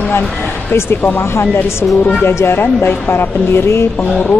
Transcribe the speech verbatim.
Dengan keistiqomahan dari seluruh jajaran, baik para pendiri, pengurus,